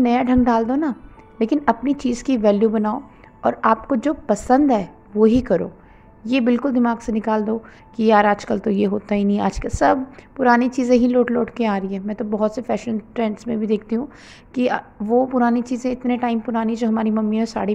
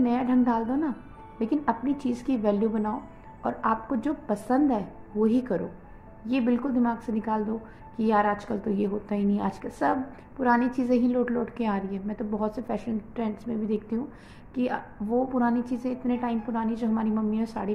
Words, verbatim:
नया ढंग डाल दो ना, लेकिन अपनी चीज़ की वैल्यू बनाओ और आपको जो पसंद है वो ही करो। ये बिल्कुल दिमाग से निकाल दो कि यार आजकल तो ये होता ही नहीं, आजकल सब पुरानी चीज़ें ही लौट लौट के आ रही है। मैं तो बहुत से फैशन ट्रेंड्स में भी देखती हूँ कि वो पुरानी चीज़ें इतने टाइम पुरानी जो हमारी मम्मी ने साड़ी